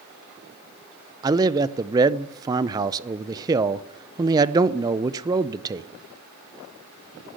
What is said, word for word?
I live at the red farmhouse over the hill, only I don't know which road to take.